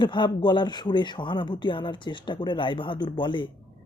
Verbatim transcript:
ভাব গলার সুরে সহানুভূতি আনার চেষ্টা করে রায়বাহাদুর বলে,